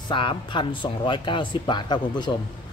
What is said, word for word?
สามพันสองร้อยเก้าสิบบาทครับคุณผู้ชม